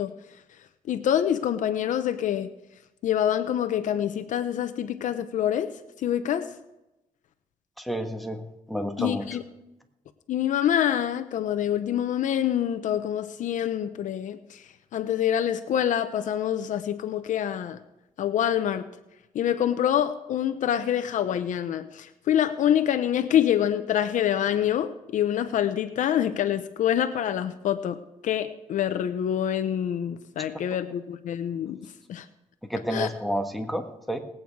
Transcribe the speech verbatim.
Y todos mis compañeros de que llevaban como que camisitas de esas típicas de flores, ¿sí ubicas? Sí, sí, sí, me gustó Y, mucho. y, y mi mamá, como de último momento, como siempre, antes de ir a la escuela, pasamos así como que a, a Walmart y me compró un traje de hawaiana. Fui la única niña que llegó en traje de baño y una faldita de que a la escuela para la foto. Qué vergüenza, qué vergüenza. ¿Y qué tenías como cinco, seis?